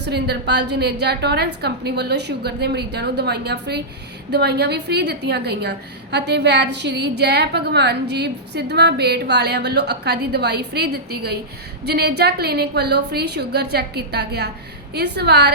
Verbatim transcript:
Surinderpal Juneja ਟੋਰੈਂਸ company ਵੱਲੋਂ sugar ਦੇ ਮਰੀਜ਼ਾਂ ਨੂੰ ਦਵਾਈਆਂ ਫ੍ਰੀ ਦਵਾਈਆਂ ਵੀ ਫ੍ਰੀ ਦਿੱਤੀਆਂ ਗਈਆਂ ਅਤੇ ਵੈਦ ਸ਼੍ਰੀ ਜੈ ਭਗਵਾਨ ਜੀ ਸਿੱਧਵਾਂ ਬੇਟ ਵਾਲਿਆਂ ਵੱਲੋਂ ਅੱਖਾਂ ਦੀ ਦਵਾਈ ਫ੍ਰੀ ਦਿੱਤੀ ਗਈ। ਜੁਨੇਜਾ ਕਲੀਨਿਕ ਵੱਲੋਂ ਫ੍ਰੀ ਸ਼ੂਗਰ ਚੈੱਕ ਕੀਤਾ ਗਿਆ। ਇਸ ਵਾਰ